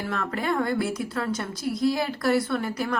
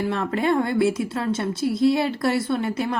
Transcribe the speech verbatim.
પેનમાં આપણે હવે બે થી ત્રણ ચમચી ઘી એડ કરીશું અને તેમાં